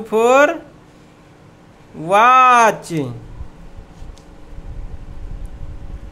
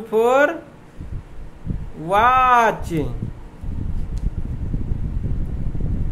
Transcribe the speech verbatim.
for watch.